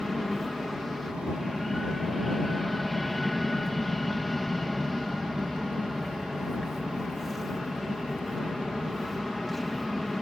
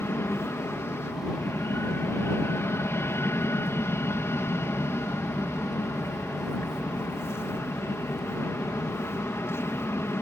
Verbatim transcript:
(no speech)